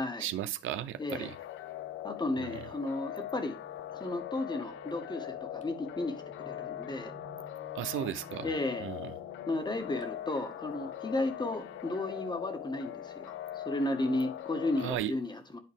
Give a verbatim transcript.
しますか、やっぱり。えー、あとね、あのやっぱりその当時の同級生とか見に見に来てくれるんで。あ、そうですか。えーうん、ライブやるとあの意外と動員は悪くないんですよ。それなりにごじゅうにん、ごじゅうにん集まる。